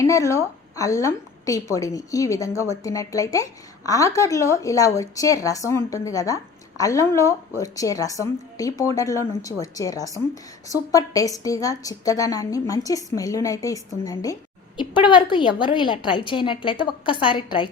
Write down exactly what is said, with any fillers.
గ్రైండర్లో అల్లం టీ పొడిని ఈ విధంగా ఒత్తినట్లయితే ఆఖరిలో ఇలా వచ్చే రసం ఉంటుంది కదా, అల్లంలో వచ్చే రసం, టీ పౌడర్లో నుంచి వచ్చే రసం సూపర్ టేస్టీగా చిక్కదనాన్ని మంచి స్మెల్ని అయితే ఇస్తుందండి. ఇప్పటి వరకు ఎవరు ఇలా ట్రై చేయనట్లయితే ఒక్కసారి ట్రై